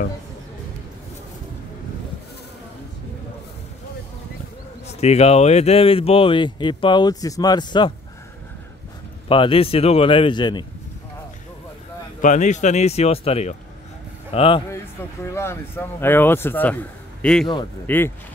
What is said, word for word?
Stigao je David Bowie i pauci s Marsa. Pa di si dugo neviđeni? Pa ništa nisi ostario. A? Sve isto koji lani, samo... Evo od srca. I? I?